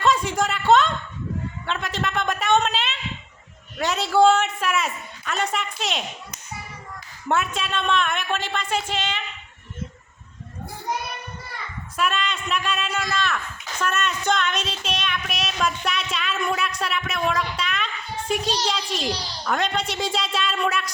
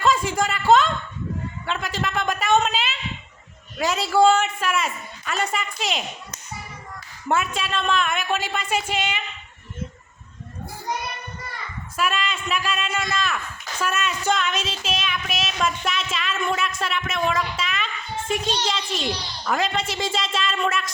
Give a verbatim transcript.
રાખો, સીધો રાખો. ગણપતિ બાપા બતાવો મને. વેરી ગુડ, સરસ. હાલો સાક્ષી, મરચાનો મ હવે કોની પાસે છે? સરસ. નગારાનો ન. સરસ. જો આવી રીતે આપણે બધા ચાર મૂળાક્ષર આપણે ઓળખતા શીખી ગયા છીએ. હવે પછી બીજા ચાર મૂળાક્ષર